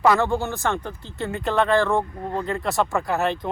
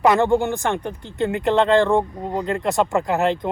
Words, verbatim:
पानं बघून सांगतात की केमिकलला काय रोग वगैरे कसा प्रकार आहे किंवा